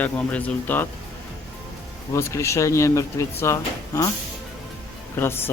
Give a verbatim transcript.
Як вам результат? Воскрешение мертвеца, а? Краса.